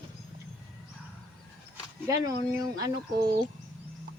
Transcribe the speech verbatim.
Ganon yung ano ko.